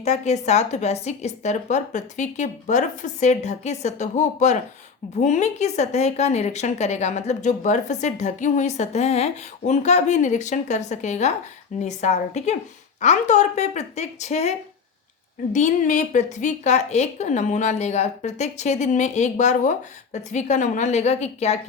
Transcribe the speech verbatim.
के साथ वैश्विक स्तर पर पृथ्वी के बर्फ से ढके सतहों पर भूमि की सतह का निरीक्षण करेगा। मतलब जो बर्फ से ढकी हुई सतह हैं उनका भी निरीक्षण कर सकेगा निसार। ठीक है, आमतौर पे प्रत्येक छः दिन में पृथ्वी का एक नमूना लेगा। प्रत्येक छः दिन में एक बार वो पृथ्वी का नमूना लेगा कि क्या क्या